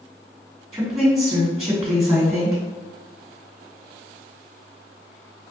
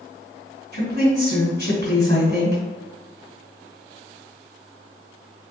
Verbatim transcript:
Complete soup should please, I think.